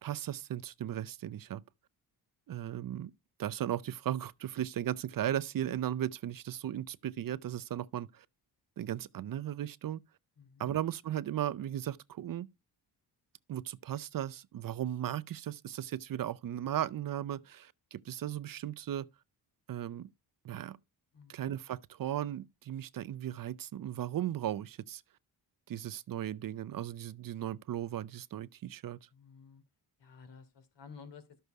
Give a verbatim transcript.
passt das denn zu dem Rest, den ich habe? Ähm, da ist dann auch die Frage, ob du vielleicht deinen ganzen Kleiderstil ändern willst, wenn dich das so inspiriert. Das ist dann noch mal 'ne ganz andere Richtung. Aber Mhm. da muss man halt immer, wie gesagt, gucken, wozu passt das? Warum mag ich das? Ist das jetzt wieder auch 'n Markenname? Gibt es da so bestimmte, ähm, na ja, Mhm. kleine Faktoren, die mich da irgendwie reizen? Und warum brauche ich jetzt dieses neue Dingen, also diese diesen neuen Pullover, dieses neue T-Shirt? Mhm. Ja, da ist was dran und du hast jetzt